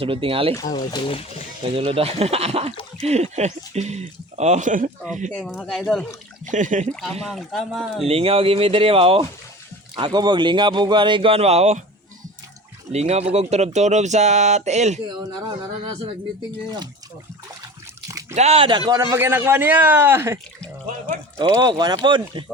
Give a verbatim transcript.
Sulod tingali. Ah, may sulod. May sulod ah. Oh. Okay mga ka-idol. Tamang, tamang. Lingaw gimi diri ba oh. Ako pag lingaw po ko arigon ba oh. Lingaw po kong turob-turob sa tiil. Okay, oh, nara, nara na sa nag-meeting niyo. Oh. Dad, ako na pag-inakwa niya. Oh, kuha na po.